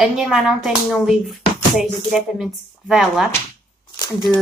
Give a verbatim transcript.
A minha irmã não tem nenhum livro que seja diretamente dela, de